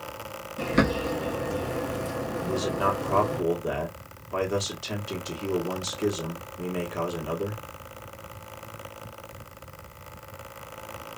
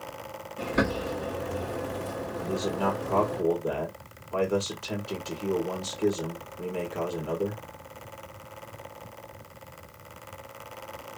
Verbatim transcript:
Is it not probable that, by thus attempting to heal one schism, we may cause another?